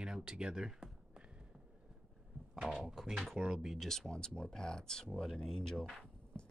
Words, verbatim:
out together. Oh, Queen Coral Bead just wants more pats. What an angel.